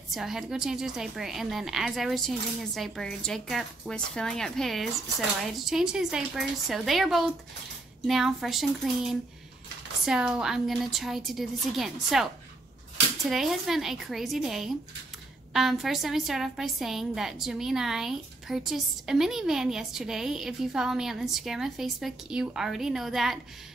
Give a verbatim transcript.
So I had to go change his diaper, and then as I was changing his diaper, Jacob was filling up his, so I had to change his diaper. So they are both now fresh and clean. So I'm going to try to do this again. So today has been a crazy day. Um, first, let me start off by saying that Jimmy and I purchased a minivan yesterday. If you follow me on Instagram and Facebook, you already know that.